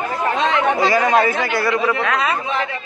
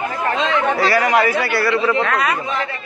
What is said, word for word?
এখানে মারিস না, কেকের উপরে পড়ে